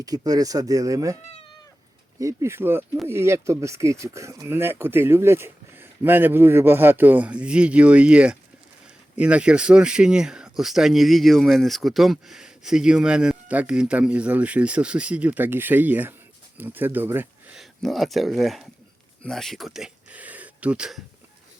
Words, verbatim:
які пересадили ми. І пішло, ну і як то без кицьок. Мене коти люблять. У мене дуже багато відео є і на Херсонщині. Останнє відео у мене з котом сидів у мене. Так він там і залишився в сусідів, так і ще є. Ну це добре. Ну а це вже наші коти. Тут